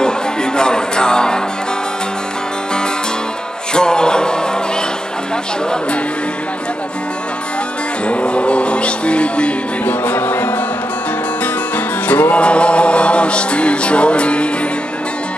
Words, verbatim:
Ποιος την κυνηγά, ποιος τη ζωή